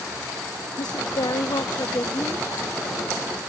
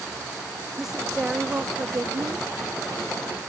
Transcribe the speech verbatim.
This is very well forgiven.